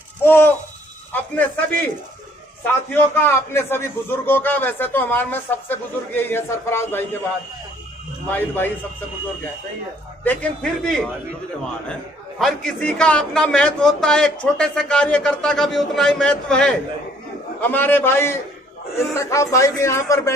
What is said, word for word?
वो अपने सभी साथियों का, अपने सभी बुजुर्गों का, वैसे तो हमारे में सबसे बुजुर्ग यही है सरफराज भाई के बाद, माहिल भाई सबसे बुजुर्ग है, लेकिन फिर भी हर किसी का अपना महत्व होता है। एक छोटे से कार्यकर्ता का भी उतना ही महत्व है। हमारे भाई इंतखाब भाई भी यहाँ पर